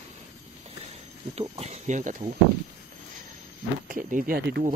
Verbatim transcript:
Untuk yang tak tahu, bukit dia, dia ada dua